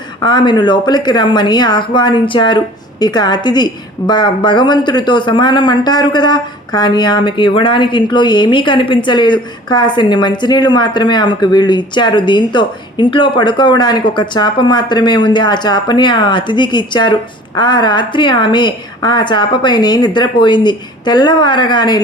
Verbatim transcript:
ఆమెను లోపలికి రమ్మని ఆహ్వానించారు. ఇక అతిథి భ భగవంతుడితో సమానం అంటారు కదా, కానీ ఆమెకు ఇవ్వడానికి ఇంట్లో ఏమీ కనిపించలేదు. కాసిన్ని మంచినీళ్ళు మాత్రమే ఆమెకు వీళ్ళు ఇచ్చారు. దీంతో ఇంట్లో పడుకోవడానికి ఒక చాప మాత్రమే ఉంది. ఆ చాపని ఆ అతిథికి ఇచ్చారు. ఆ రాత్రి ఆమె ఆ చాపపైనే నిద్రపోయింది. తెల్లవారగానే